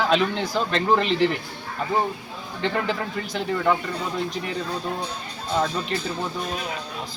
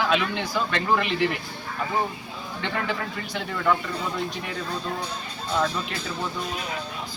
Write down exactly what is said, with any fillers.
ಅಲ್ಯೂಮಿನೀಸ್ ಬೆಂಗಳೂರಲ್ಲಿ ಇದ್ದೀವಿ. ಅದು ಡಿಫ್ರೆಂಟ್ ಡಿಫ್ರೆಂಟ್ ಫೀಲ್ಡ್ಸಲ್ಲಿ ಇದ್ದೀವಿ. ಡಾಕ್ಟರ್ ಇರ್ಬೋದು, ಇಂಜಿನಿಯರ್ ಇರ್ಬೋದು, ಅಡ್ವೊಕೇಟ್ ಇರ್ಬೋದು,